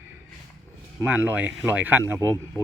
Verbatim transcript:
ม่านลอยลอยขั้นครับผม